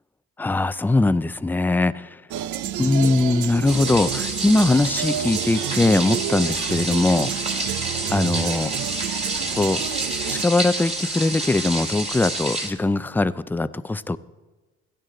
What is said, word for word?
ああ、そうなんですね。うーん、なるほど。今話聞いていて思ったんですけれども、あの、こう、近場だと言ってくれるけれども、遠くだと時間がかかることだとコスト